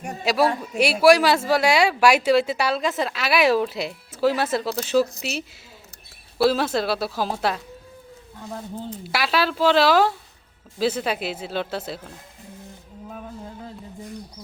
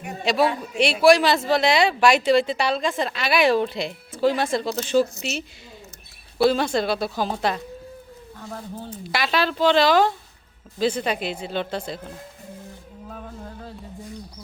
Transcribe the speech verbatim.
এবং এই কই মাছ বলে বাইতে বাইতে তাল গাছের আগায় ওঠে। কই মাছের কত শক্তি, কই মাছের কত ক্ষমতা, কাটার পরেও বেঁচে থাকে। এই যে লড়তাছে এখন।